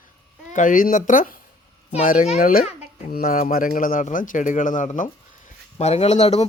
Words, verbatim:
കഴിയുന്നത്ര മരങ്ങൾ മരങ്ങൾ നടണം, ചെടികൾ നടണം. മരങ്ങൾ നടുമ്പോൾ